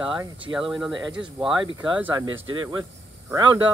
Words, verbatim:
It's yellowing on the edges. Why? Because I misted it with Roundup.